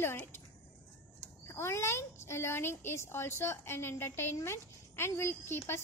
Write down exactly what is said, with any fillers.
learn it. Online learning is also an entertainment and will keep us